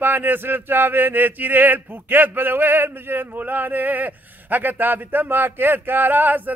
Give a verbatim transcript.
Panes el chavene chirel, puket bedewel, mjen mulane, akatavi tamaket karas.